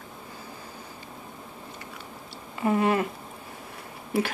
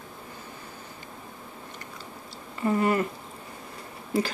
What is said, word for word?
Mm-hmm. Okay.